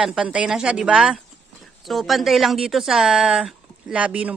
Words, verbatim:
Pantay na siya, di ba? So, pantay lang dito sa labi ng